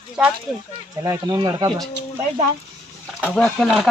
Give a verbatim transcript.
चला इतना लड़का भाई भाई अब लड़का